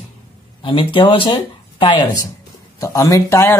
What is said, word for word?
અમિત કેવો છે? ટાયર છે. તો અમિત ટાયર